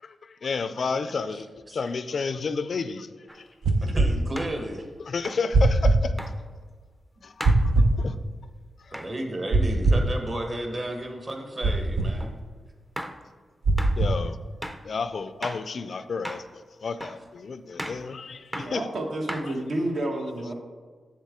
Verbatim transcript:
Damn, Five, you trying to trying to make transgender babies. Clearly. They, they need to cut that boy head down and give him a fucking fade, man. Yo, yeah, I hope I hope she knock her ass the fuck out. What the hell? I thought this was the dude that was